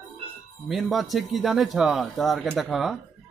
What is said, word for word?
main बात छै की जाने छ तोरा आर के देख